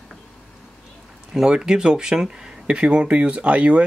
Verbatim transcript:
Now it gives option if you want to use iOS